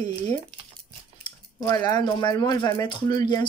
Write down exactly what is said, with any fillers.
Et voilà, normalement elle va mettre le lien